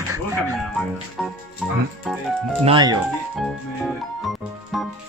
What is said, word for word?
狼の名前だ。ないよ。